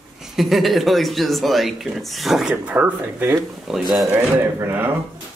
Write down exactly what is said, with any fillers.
It looks just like her. It's fucking perfect, dude. I'll leave that right there for now.